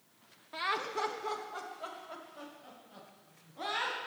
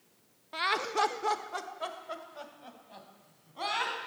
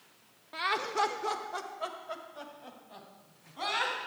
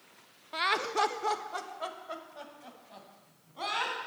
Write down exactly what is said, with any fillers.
(no speech)